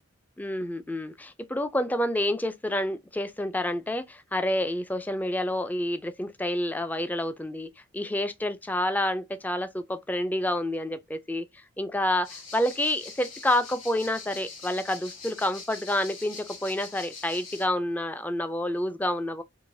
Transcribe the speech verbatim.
హుహు. హ్మ్. ఇప్పుడు కొంతమంది ఏం చేస్తురన్ చేస్తుంటారంటే, అరే! ఈ సోషల్ మీడియాలో ఈ డ్రెసింగ్ స్టైల్ ఆహ్, వైరల్ అవుతుంది. ఈ హెయిర్ స్టైల్ చాలా అంటే చాలా సూపర్బ్ ట్రెండీగా ఉంది అని జెప్పేసి, ఇంకా వాళ్ళకి సెట్ కాకపోయినా సరే, వాళ్ళకి ఆ దుస్తులు కంఫర్ట్‌గా అనిపించకపోయినా సరే, టైట్‌గా ఉన్న ఉన్నవో, లూజ్‌గా ఉన్నవో